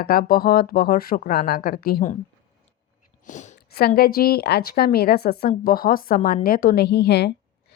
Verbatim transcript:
का बहुत बहुत शुक्राना करती हूँ। संगत जी, आज का मेरा सत्संग बहुत सामान्य तो नहीं है,